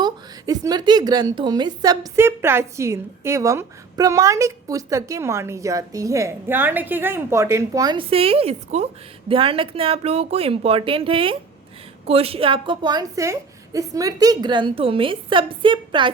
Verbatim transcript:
स्मृति ग्रंथों में सबसे प्राचीन एवं प्रमाणिक पुस्तकें मानी जाती है। ध्यान रखिएगा, इंपॉर्टेंट पॉइंट से इसको ध्यान रखना है आप लोगों को, इम्पॉर्टेंट है। क्वेश्चन आपका पॉइंट से स्मृति ग्रंथों में सबसे प्राचीन